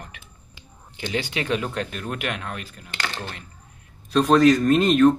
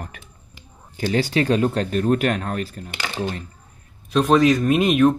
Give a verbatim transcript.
Okay, let's take a look at the router and how it's gonna go in. So for these mini U